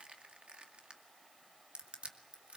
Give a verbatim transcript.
(no speech)